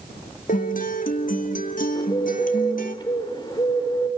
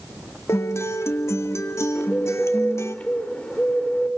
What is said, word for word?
(no speech)